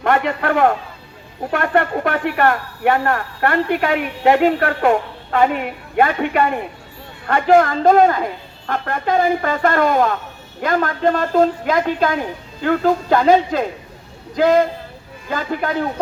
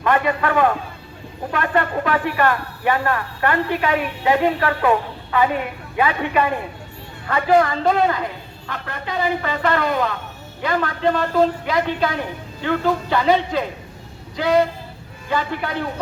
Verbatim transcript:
माझे सर्व उपासक उपासिका यांना क्रांतिकारी जय भीम करतो। आणि या ठिकाणी हा जो आंदोलन आहे हा प्रचार आणि प्रसार व्हावा या माध्यमातून या ठिकाणी यूट्यूब चॅनलचे जे या ठिकाणी